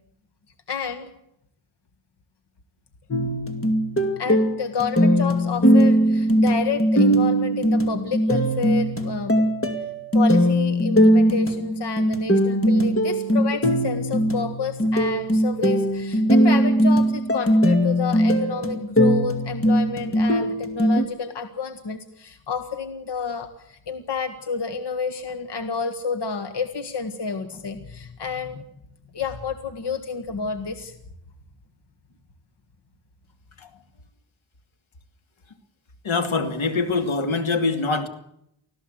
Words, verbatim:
and and the government jobs offer direct involvement in the public welfare, um, policy implementations, and the national building. This provides a sense of purpose and service. Then private jobs it contribute to the economic growth, employment, and technological advancements, offering the impact through the innovation and also the efficiency, I would say. And yeah, what would you think about this? Yeah, for many people, government job is not